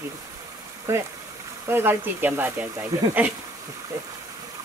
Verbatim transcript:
これこれがちいちゃんばあちゃん書いて